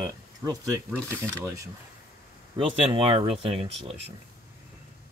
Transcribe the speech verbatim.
It's real thick, real thick insulation. Real thin wire, real thin insulation.